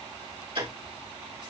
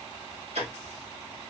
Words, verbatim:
(no speech)